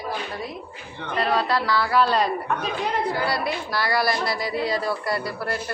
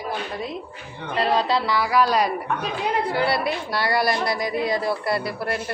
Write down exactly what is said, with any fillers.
ఉంటుంది. తర్వాత నాగాలాండ్ చూడండి, నాగాలాండ్ అనేది అది ఒక డిఫరెంట్